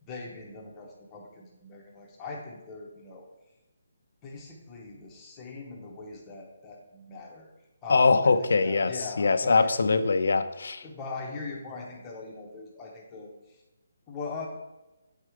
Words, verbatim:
they being Democrats and Republicans and American elections, I think they're, you know, basically the same in the ways that, that matter. Um, oh, okay, that, yes, yeah, yes, but, absolutely, yeah. But I hear your point. I think that, you know, there's, I think the, well, uh,